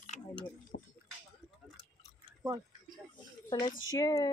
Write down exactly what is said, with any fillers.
বল তাহলে সে